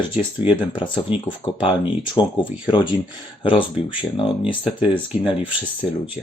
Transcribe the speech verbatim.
czterdziestu jeden pracowników kopalni i członków ich rodzin rozbił się. No niestety zginęli wszyscy ludzie.